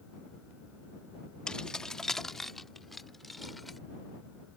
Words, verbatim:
(no speech)